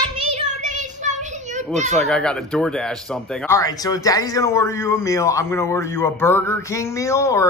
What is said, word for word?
Looks like I got a DoorDash something. All right, so if Daddy's gonna order you a meal, I'm gonna order you a Burger King meal or